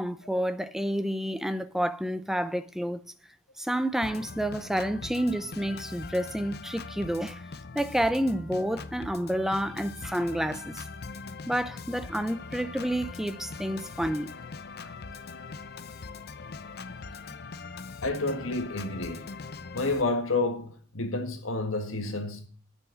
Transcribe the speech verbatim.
comfort, the airy and the cotton fabric clothes. Sometimes the sudden changes makes dressing tricky though, like carrying both an umbrella and sunglasses. But that unpredictably keeps things funny. I totally agree. My wardrobe depends on the seasons.